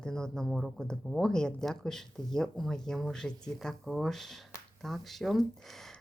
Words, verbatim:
один одному руку допомоги. Я дякую, що ти є у моєму житті також. Так що